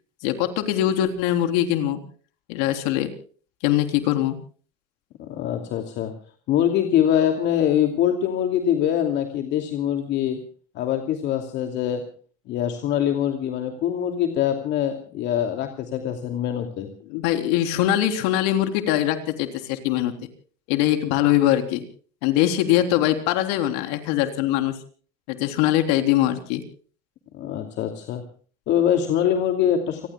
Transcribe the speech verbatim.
যে কত কেজি ওজনের মুরগি কিনবো, এটা আসলে কেমনে কি করবো? আচ্ছা, আচ্ছা। মুরগি কি ভাই আপনি এই পোল্ট্রি মুরগি দিবেন নাকি দেশি মুরগি? আবার কিছু আছে যে ইয়া সোনালী মুরগি মানে কোন মুরগিটা আপনি ইয়া রাখতে চাইতেছেন মেনুতে? ভাই এই সোনালী সোনালী মুরগিটা রাখতে চাইতেছি আর কি মেনুতে। এটাই একটু ভালো হইবো আর কি। কারণ দেশি দিয়ে তো ভাই পারা যাবে না, এক হাজার জন মানুষ। এর চেয়ে সোনালীটাই দিবো আর কি। আচ্ছা, আচ্ছা। তবে ভাই সোনালী মুরগি একটা